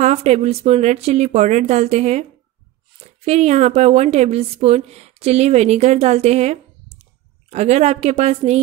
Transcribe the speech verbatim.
Half table spoon red chilli powder डालते हैं। फिर यहाँ पर one table spoon chilli vinegar डालते हैं। अगर आपके पास नहीं